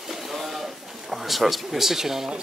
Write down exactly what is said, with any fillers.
Oh, so it's, it's,